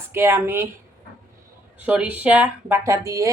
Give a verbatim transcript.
আজকে আমি সরিষা বাটা দিয়ে